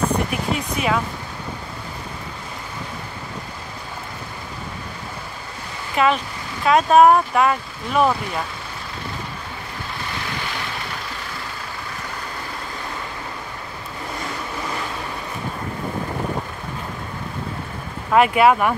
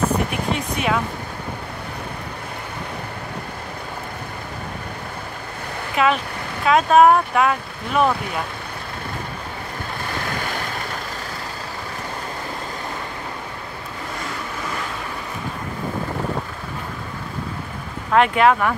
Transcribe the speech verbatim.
C'est écrit ici, hein. Calçada da Glória. Regarde, hein.